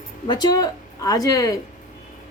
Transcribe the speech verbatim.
बच्चों आज